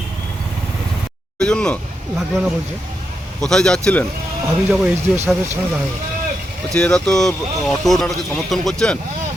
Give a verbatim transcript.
এই জন্য লাগবে না বলছে। কোথায় যাচ্ছিলেন? আমি যাবো এইচডিও সাহেবের সঙ্গে দেখা করতে। বলছি এরা তো অটো সমর্থন করছেন।